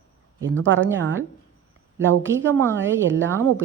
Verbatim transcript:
എന്ന് പറഞ്ഞാൽ ലൗകികമായ എല്ലാം ഉപ